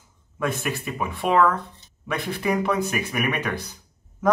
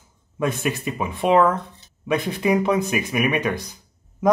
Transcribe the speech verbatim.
by sixty point four by fifteen point six millimeters.